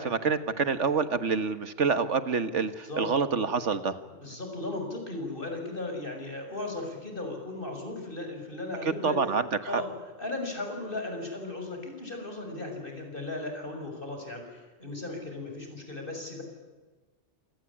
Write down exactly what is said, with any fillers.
في مكان اتمكن الأول قبل المشكلة أو قبل ال ال بالضبط. الغلط اللي حصل ده. بالضبط، وده منطقي و وأنا كده يعني أُعذر في كده وأكون معذور في ال في اللي أنا أكيد هاقوله طبعًا لإن عندك حق. آه، أنا مش هاقول له لأ أنا مش قابل عذرك، كلمة مش قابل عذرك دي هتبقى جامدة، لا، لأ هاقول له خلاص يا عم المسامح كريم ما فيش مشكلة، بس